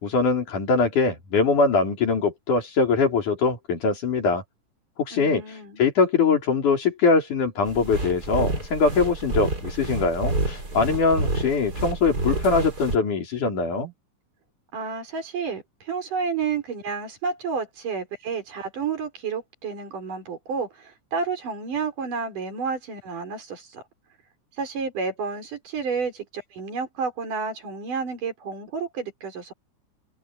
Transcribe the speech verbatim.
우선은 간단하게 메모만 남기는 것부터 시작을 해 보셔도 괜찮습니다. 혹시 음. 데이터 기록을 좀 더 쉽게 할 수 있는 방법에 대해서 생각해 보신 적 있으신가요? 아니면 혹시 평소에 불편하셨던 점이 있으셨나요? 아, 사실 평소에는 그냥 스마트워치 앱에 자동으로 기록되는 것만 보고 따로 정리하거나 메모하지는 않았었어. 사실 매번 수치를 직접 입력하거나 정리하는 게 번거롭게 느껴져서